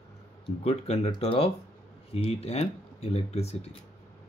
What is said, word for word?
good conductor of heat and electricity.